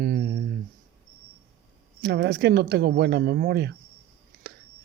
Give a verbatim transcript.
La verdad es que no tengo buena memoria.